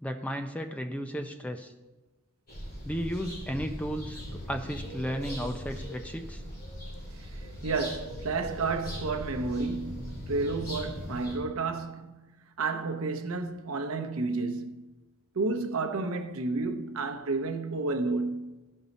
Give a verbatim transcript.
That mindset reduces stress. Do you use any tools to assist learning outside spreadsheets? Yes, flashcards for memory, Trello for micro tasks, and occasional online quizzes. Tools automate review and prevent overload.